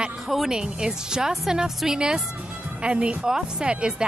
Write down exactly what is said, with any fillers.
That coating is just enough sweetness, and the offset is that